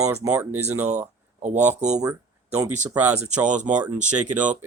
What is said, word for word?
Charles Martin isn't a, a walkover. Don't be surprised if Charles Martin shake it up